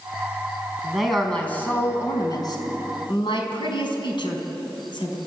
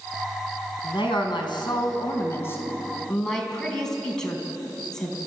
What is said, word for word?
They are my sole ornaments, my prettiest feature, said the